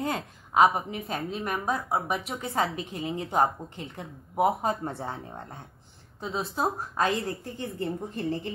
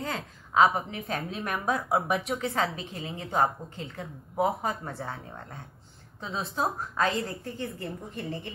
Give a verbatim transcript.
हैं, आप अपने फैमिली मेम्बर और बच्चों के साथ भी खेलेंगे तो आपको खेलकर बहुत मज़ा आने वाला है। तो दोस्तों आइए देखते हैं कि इस गेम को खेलने के लिए